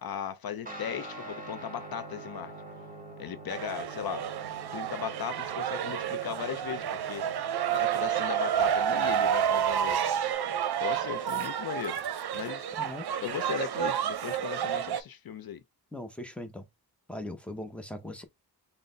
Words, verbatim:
a fazer teste para poder plantar batatas em Marte. Ele pega, sei lá, trinta batatas e consegue multiplicar várias vezes, porque é pra cima da batata ali e ele vai fazendo. Então assim, foi muito maneiro. Mas eu vou sair daqui, depois começar a mostrar esses filmes aí. Não, fechou então. Valeu, foi bom conversar com você.